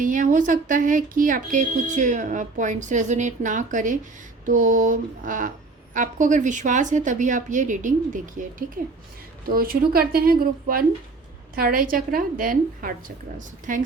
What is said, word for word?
या हो सकता है कि आपके कुछ पॉइंट्स रेजोनेट ना करें, तो आ, आपको अगर विश्वास है तभी आप ये रीडिंग देखिए, ठीक है। तो शुरू करते हैं ग्रुप वन, थर्ड आई चक्रा, देन हार्ट चक्रा। So thanks.